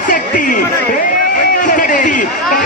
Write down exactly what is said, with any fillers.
Sekti, Sekti.